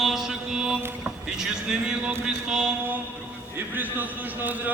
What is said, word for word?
нашему и честным Его Христову и престосущного зря